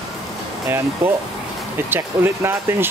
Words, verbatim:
Ayan po. I-check ulit natin